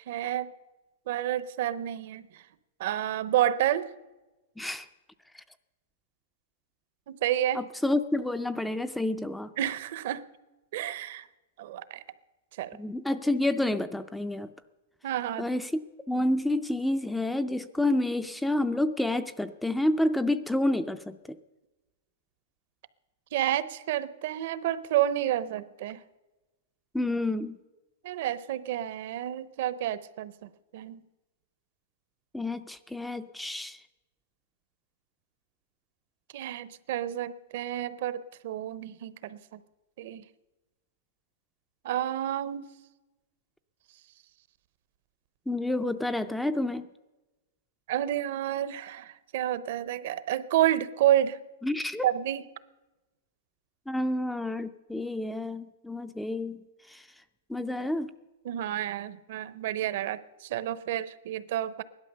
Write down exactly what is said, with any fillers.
है पर सर नहीं है। आ, बॉटल। सही है। अब सोच से बोलना पड़ेगा सही जवाब। वाह, चलो। अच्छा ये तो नहीं बता पाएंगे आप। हाँ हाँ। ऐसी कौन सी चीज है जिसको हमेशा हम लोग कैच करते हैं पर कभी थ्रो नहीं कर सकते? कैच करते हैं पर थ्रो नहीं कर सकते। हम्म। यार ऐसा क्या है, क्या कैच कर सकते हैं? कैच कैच कैच कर सकते हैं पर थ्रो नहीं कर सकते। आम, ये होता रहता है तुम्हें। अरे यार क्या होता है था, क्या? कोल्ड कोल्ड सर्दी। हाँ ठीक है, समझ गई। मजा आया। हाँ यार, हाँ, बढ़िया लगा। चलो फिर, ये तो